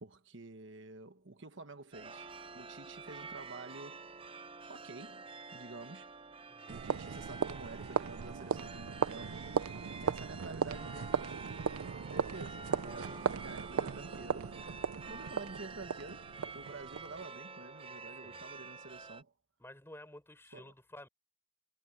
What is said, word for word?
Porque o que o Flamengo fez? O Tite fez um trabalho ok, digamos. O Tite, você sabe como é, ele foi treinador da seleção por muito tempo. E essa mentalidade dele de defesa. Vamos falar de jeito tranquilo. O Brasil jogava bem com ele, na verdade, eu gostava dele na seleção. Mas não é muito o estilo do Flamengo.